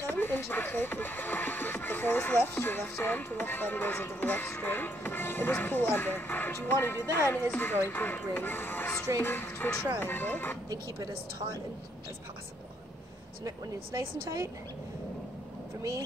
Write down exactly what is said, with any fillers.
thumb into the clip. Before it was left, your left hand, your left thumb goes into the left string. And just pull under. What you want to do then is you're going to bring the string to a triangle and keep it as taut as possible. So when it's nice and tight, for me,